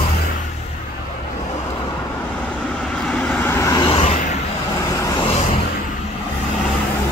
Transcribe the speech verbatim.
(no speech)